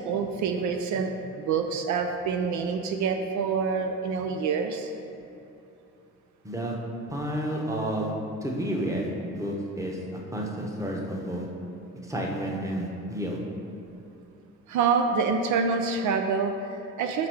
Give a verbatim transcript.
old favorites and books I've been meaning to get for, you know, years. The pile of to be read books is a constant source of both excitement and guilt. Huh, the internal struggle. I try